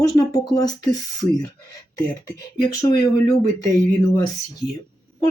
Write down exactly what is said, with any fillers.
Можна покласти сир терти, якщо ви його любите і він у вас є.